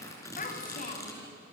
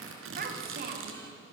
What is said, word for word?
Action!